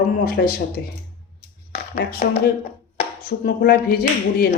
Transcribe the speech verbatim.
গরম মশলার সাথে একসঙ্গে শুকনো খোলায় ভেজে গুঁড়িয়ে